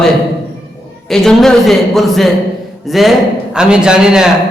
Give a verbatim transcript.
এই জন্য ওই যে বলছে যে আমি জানি না